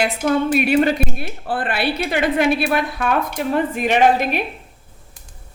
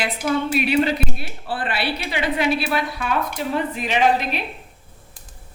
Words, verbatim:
Gas को हम medium रखेंगे और राई के तड़क जाने के बाद हाफ चम्मच जीरा डाल देंगे।